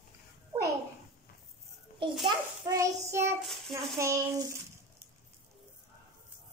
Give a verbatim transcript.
Wait, is that bracelet? Nothing.